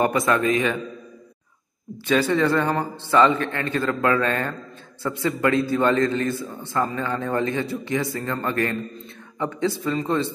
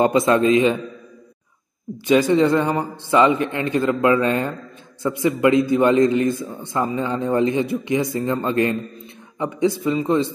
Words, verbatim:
वापस आ गई है। जैसे जैसे हम साल के एंड की तरफ बढ़ रहे हैं, सबसे बड़ी दिवाली रिलीज सामने आने वाली है जो कि है सिंघम अगेन। अब इस फिल्म को